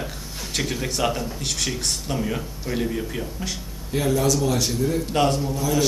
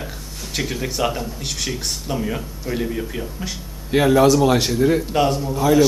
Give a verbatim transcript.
Çekirdek zaten hiçbir şey kısıtlamıyor. Öyle bir yapı yapmış. Diğer lazım olan şeyleri lazım olan